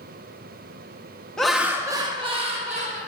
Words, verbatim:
(no speech)